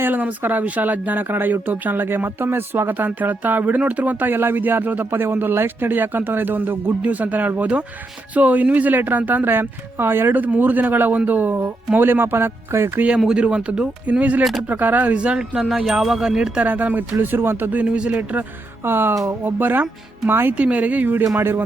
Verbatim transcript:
ಎಲ್ಲ ನಮಸ್ಕಾರ, ವಿಶಾಲ ಜ್ಞಾನ ಕನ್ನಡ ಯೂಟ್ಯೂಬ್ ಚಾನಲ್ಗೆ ಮತ್ತೊಮ್ಮೆ ಸ್ವಾಗತ ಅಂತ ಹೇಳ್ತಾ ವಿಡಿಯೋ ನೋಡ್ತಿರುವಂಥ ಎಲ್ಲ ವಿದ್ಯಾರ್ಥಿಗಳು ತಪ್ಪದೆ ಒಂದು ಲೈಕ್ಸ್ ನೀಡಿ. ಯಾಕಂತಂದರೆ ಇದು ಒಂದು ಗುಡ್ ನ್ಯೂಸ್ ಅಂತಲೇ ಹೇಳ್ಬೋದು. ಸೊ ಇನ್ವಿಜಿಲೇಟರ್ ಅಂತಂದರೆ ಎರಡು ಮೂರು ದಿನಗಳ ಒಂದು ಮೌಲ್ಯಮಾಪನ ಕ್ರಿಯೆ ಮುಗಿದಿರುವಂಥದ್ದು. ಇನ್ವಿಜಿಲೇಟರ್ ಪ್ರಕಾರ ರಿಸಲ್ಟ್ನನ್ನು ಯಾವಾಗ ನೀಡ್ತಾರೆ ಅಂತ ನಮಗೆ ತಿಳಿಸಿರುವಂಥದ್ದು. ಇನ್ವಿಜಿಲೇಟರ್ ಒಬ್ಬರ ಮಾಹಿತಿ ಮೇರೆಗೆ ಈ ವಿಡಿಯೋ ಮಾಡಿರುವಂಥ